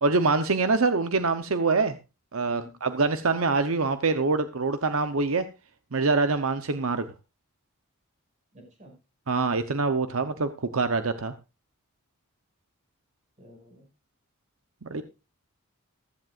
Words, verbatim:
और जो मान सिंह है ना सर, उनके नाम से वो है, अ, अफगानिस्तान में आज भी वहाँ पे रोड रोड का नाम वही है, मिर्जा राजा मान सिंह मार्ग। अच्छा। हाँ, इतना वो था, मतलब खुकार राजा था। चलो। बड़ी